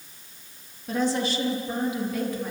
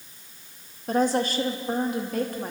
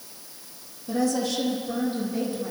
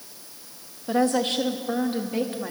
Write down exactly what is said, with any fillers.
But as I should have burned and baked